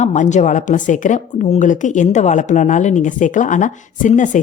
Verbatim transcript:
மஞ்சள் வாழைப்பழம் சேர்க்குறேன். உங்களுக்கு எந்த வாழைப்பழம்னாலும் நீங்கள் சேர்க்கலாம், ஆனால் சின்ன சைஸ்